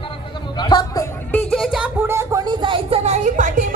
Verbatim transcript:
फक्त डीजेच्या पुढे कोणी जायचं नाही. पाठी